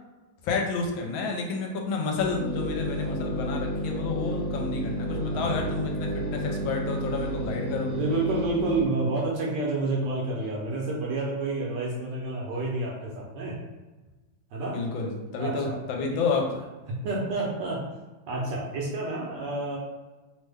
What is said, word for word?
Fat loose करना है, लेकिन मेरे को अपना मसल जो मेरे मैंने मसल बना रखी है वो वो कम नहीं करना। कुछ बताओ यार, तुम इतने फिटनेस एक्सपर्ट हो, थोड़ा मेरे को गाइड करो। बिल्कुल बिल्कुल, बहुत अच्छा किया जो मुझे कॉल कर लिया। मेरे से बढ़िया तो कोई एडवाइस करने वाला हो ही नहीं आपके साथ में, है ना। बिल्कुल, तभी तो अच्छा। तभी तो अब अच्छा, इसका ना